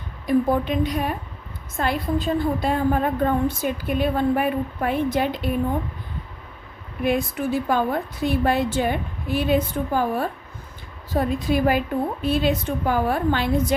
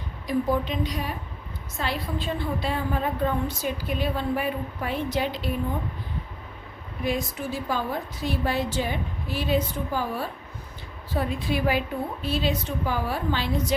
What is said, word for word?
Important है। Sai function होता है हमारा ग्राउंड स्टेट के लिए one by root pi Z A note raise to the power three by Z E raise to power sorry three by two E raise to power minus Z